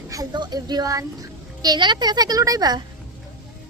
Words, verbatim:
Hello everyone, এই জায়গা থেকে সাইকেল উঠাইবা?